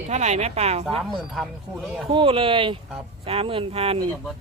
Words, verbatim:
เท่าไหร่แม่เปล่าสามหมื่นพันคู่นี้คู่เลยครับสามหมื่นพัน